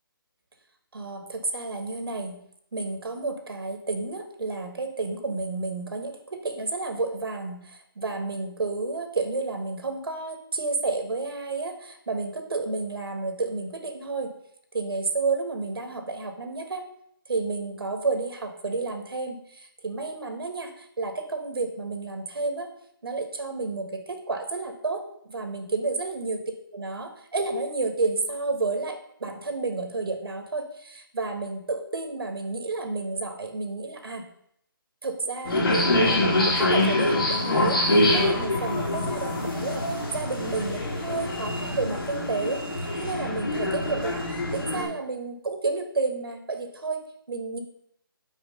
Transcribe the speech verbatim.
Ờ, thực ra là như này, mình có một cái tính á, là cái tính của mình, mình có những cái quyết định nó rất là vội vàng và mình cứ, kiểu như là, mình không có chia sẻ với ai á, mà mình cứ tự mình làm rồi tự mình quyết định thôi. Thì ngày xưa lúc mà mình đang học đại học năm nhất á, thì mình có vừa đi học vừa đi làm thêm, thì may mắn á nha, là cái công việc mà mình làm thêm á, nó lại cho mình một cái kết quả rất là tốt và mình kiếm được rất là nhiều tiền từ nó. Ý là nó nhiều tiền so với lại bản thân mình ở thời điểm đó thôi. Và mình tự tin và mình nghĩ là mình giỏi, mình nghĩ là, à, thực ra á, là khi mà phải đi học như thế á, nó là một phần cái giai đoạn đấy là gia đình mình nó cũng hơi khó khăn về mặt kinh tế, thế nên là mình phải tiếp tục là tính ra là mình cũng kiếm được tiền mà, vậy thì thôi mình nh